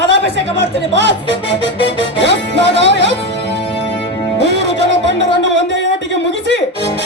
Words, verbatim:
ಅಭಿಷೇಕ ಮಾಡ್ತೀನಿ ಬಾಸ್. ಮೂರು ಜನ ಬಂಡರನ್ನು ಒಂದೇ ಏಟಿಗೆ ಮುಗಿಸಿ